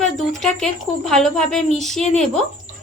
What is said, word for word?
দুধটাকে খুব ভালোভাবে মিশিয়ে নেব।